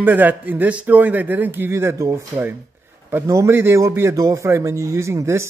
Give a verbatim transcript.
Remember that in this drawing they didn't give you the door frame, but normally there will be a door frame and you're using this